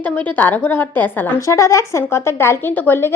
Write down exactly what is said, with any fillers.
তুমি একটু তাড়াহুড়ো হাঁটতে আসলাম। আমসাটা দেখছেন কত ডাল কিন্তু গলে